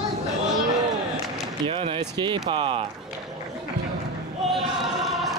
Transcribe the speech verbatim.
いや、ナイスキーパー。